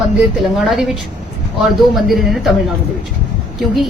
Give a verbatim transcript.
ਮੰਦਿਰ ਤੇਲੰਗਾਨਾ ਦੇ ਵਿੱਚ ਔਰ ਦੋ ਮੰਦਿਰ ਨੇ ਤਮਿਲਨਾਡੂ ਦੇ ਵਿੱਚ, ਕਿਉਂਕਿ